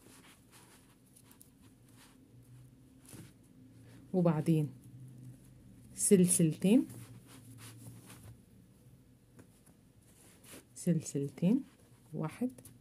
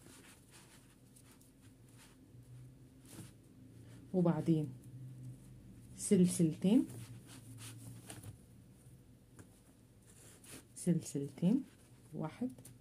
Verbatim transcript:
وبعدين سلسلتين سلسلتين، واحد